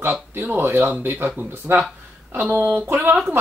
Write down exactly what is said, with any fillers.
かっていうのを選んでいただくんですが、あの、これはあくま